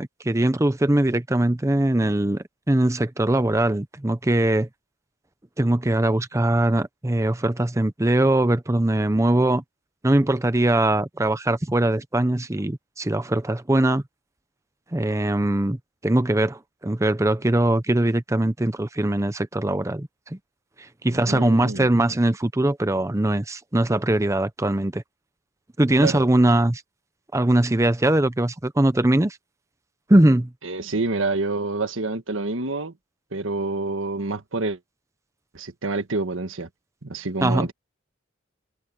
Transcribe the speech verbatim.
quería introducirme directamente en el, en el sector laboral. Tengo que, tengo que ahora buscar eh, ofertas de empleo, ver por dónde me muevo. No me importaría trabajar fuera de España si, si la oferta es buena. Em, tengo que ver, tengo que ver, pero quiero, quiero directamente introducirme en el sector laboral. Sí. Quizás haga un Mm, máster más en el futuro, pero no es, no es la prioridad actualmente. ¿Tú tienes claro. algunas, algunas ideas ya de lo que vas a hacer cuando termines? Eh, sí, mira, yo básicamente lo mismo, pero más por el sistema eléctrico de potencia. Así como Ajá.